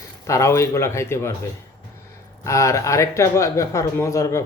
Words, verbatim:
তারাও এইগুলা খাইতে পারবে। আর আরেকটা ব্যাপার, মজার ব্যাপার,